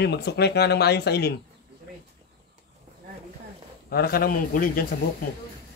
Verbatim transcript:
Magsukli ka nga ng maayong sa ilin. Para ka nang munggulin dyan sa buhok mo.